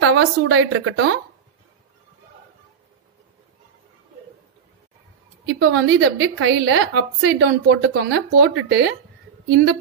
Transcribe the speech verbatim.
தவா சூடாயிட்டு இருக்கட்டும். இப்ப வந்து இது அப்படியே கையில அப்சைட் டவுன் போட்டுக்கோங்க. போட்டுட்டு இந்த